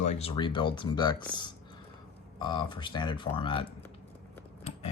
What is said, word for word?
like just rebuild some decks uh, for standard format.